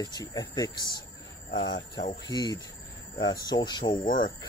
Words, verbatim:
to ethics, uh, tawheed, uh, social work.